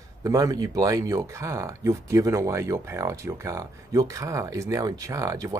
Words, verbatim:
The moment you blame your car, you've given away your power to your car. Your car is now in charge of what